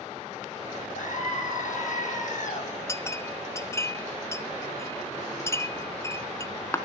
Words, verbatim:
(no speech)